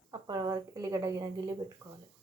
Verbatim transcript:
అప్పటి వరకు ఎల్లిగడ్డ గిన్నె గిల్లి పెట్టుకోవాలి.